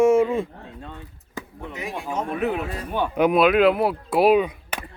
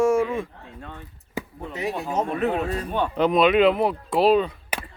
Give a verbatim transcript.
Ờ, mỏ lửa mua cổ